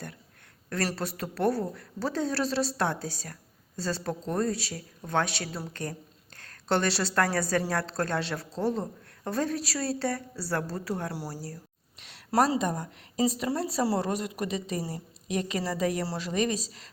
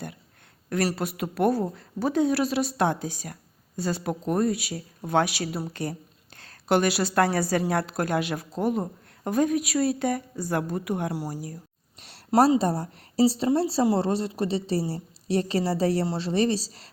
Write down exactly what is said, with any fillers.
характер. Він поступово буде розростатися, заспокоюючи ваші думки. Коли ж останнє зернятко ляже в коло, ви відчуєте забуту гармонію. Мандала – інструмент саморозвитку дитини, який надає можливість